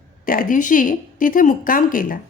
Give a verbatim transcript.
त्या दिवशी तिथे मुक्काम केला.